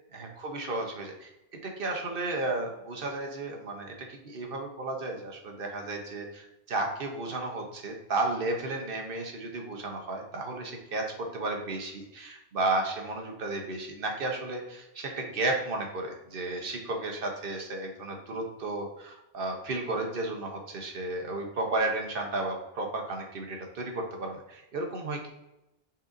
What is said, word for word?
হ্যাঁ, খুবই সহজ হয়ে যায়। এটা কি আসলে আ বোঝা যায় যে মানে এটা কি, কি এভাবে বলা যায় যে আসলে দেখা যায় যে যাকে বোঝানো হচ্ছে তার লেভেলে নেমে এসে যদি বোঝানো হয় তাহলে সে ক্যাচ করতে পারে বেশি বা সে মনোযোগটা দেয় বেশি। নাকি আসলে সে একটা গ্যাপ মনে করে যে শিক্ষকের সাথে সে এক ধরনের দূরত্ব আ ফিল করে যেজন্য হচ্ছে সে ওই প্রপার অ্যাটেনশন টা বা প্রপার কানেক্টিভিটি টা তৈরি করতে পারে না। এরকম হয় কি?